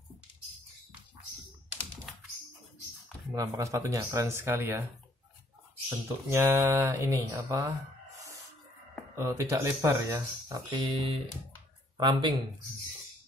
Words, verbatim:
Menampakkan sepatunya keren sekali ya. Bentuknya ini apa? E, tidak lebar ya, tapi ramping.